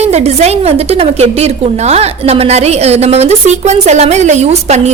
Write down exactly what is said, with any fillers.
இந்த டிசைன் வந்துட்டு நமக்கு எப்படி இருக்கும்னா நம்ம நிறைய நம்ம வந்து சீக்வென்ஸ் எல்லாமே இதில் யூஸ் பண்ணி